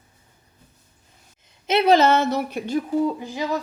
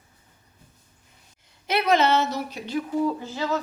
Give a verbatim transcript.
Et voilà, donc du coup, j'ai refait